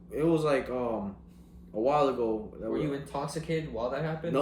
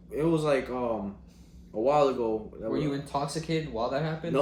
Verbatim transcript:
it was like um a while ago. Were you intoxicated while that happened? No.